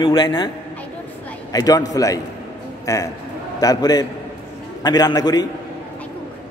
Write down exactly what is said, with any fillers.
উড়াই না, I don't fly. হ্যাঁ, তারপরে আমি রান্না করি,